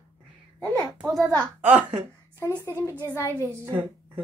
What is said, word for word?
Değil mi? Odada. Sen istediğin bir cezayı vereceğim.